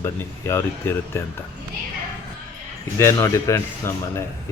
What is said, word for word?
ಬನ್ನಿ ಯಾವ ರೀತಿ ಇರುತ್ತೆ ಅಂತ. ಇದೇ ನೋಡಿ ಫ್ರೆಂಡ್ಸ್ ನಮ್ಮ ಮನೆ.